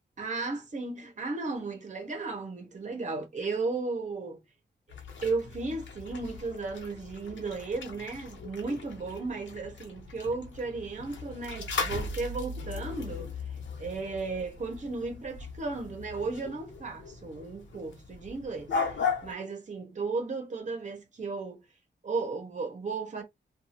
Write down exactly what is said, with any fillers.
Ah, sim. Ah, não, muito legal, muito legal. Eu eu fiz sim muitos anos de inglês, né? Muito bom, mas assim, o que eu te oriento, né? Você voltando, é, continue praticando, né? Hoje eu não faço um curso de inglês, mas assim, todo toda vez que eu ou- ou vou, vou